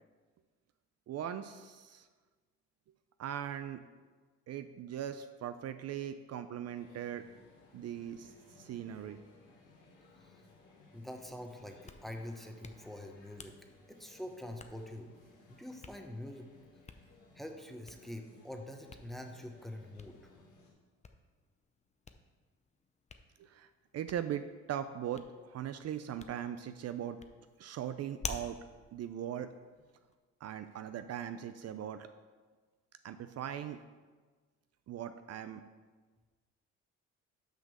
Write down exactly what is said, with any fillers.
once, and it just perfectly complemented the scenery. That sounds like the ideal setting for his music. It's so transportive. Do you find music helps you escape or does it enhance your current mood? It's a bit of both. Honestly, sometimes it's about shouting out the wall, and another times it's about amplifying what I'm